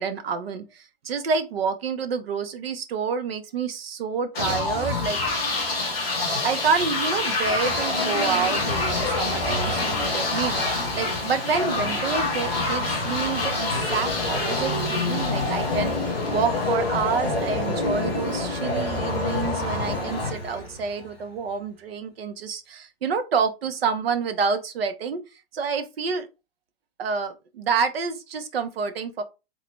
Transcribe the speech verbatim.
an oven. Just like walking to the grocery store makes me so tired. Like I can't, you know, bear to go out during the summer times. Me, like, but when winter hit, gives me the exact opposite feeling. Like I can walk for hours. I enjoy those chilly evenings when I can sit outside with a warm drink and just, you know, talk to someone without sweating. So I feel uh, that is just comforting for